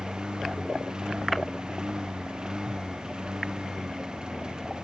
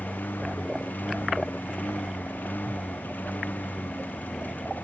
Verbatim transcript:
(no speech)